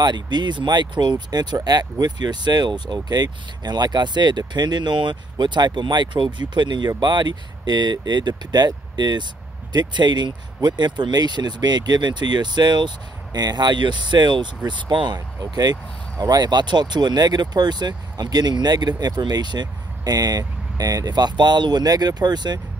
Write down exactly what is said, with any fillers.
body. These microbes interact with your cells, okay? And like I said, depending on what type of microbes you put in your body, it, it that is dictating what information is being given to your cells and how your cells respond, okay? All right, if I talk to a negative person, I'm getting negative information, and and if I follow a negative person,